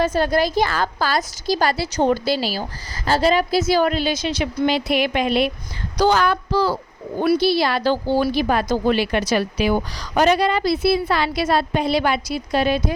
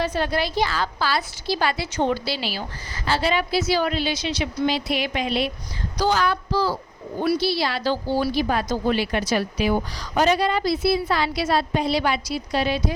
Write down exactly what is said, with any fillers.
ऐसा लग रहा है कि आप पास्ट की बातें छोड़ते नहीं हो। अगर आप किसी और रिलेशनशिप में थे पहले तो आप उनकी यादों को, उनकी बातों को लेकर चलते हो, और अगर आप इसी इंसान के साथ पहले बातचीत कर रहे थे